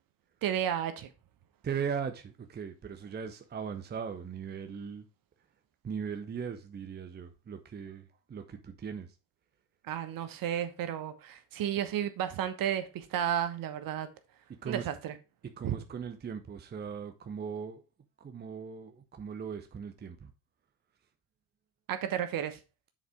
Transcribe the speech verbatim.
T D A H. T D A H, ok, pero eso ya es avanzado, nivel, nivel diez diría yo, lo que, lo que tú tienes. Ah, no sé, pero sí, yo soy bastante despistada, la verdad. ¿Y Un cómo es, desastre. y cómo es con el tiempo? O sea, ¿cómo, cómo, cómo lo ves con el tiempo? ¿A qué te refieres?